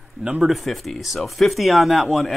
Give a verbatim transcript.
number to fifty. So fifty on that one.